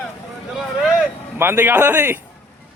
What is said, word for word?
మంది కాదు అది.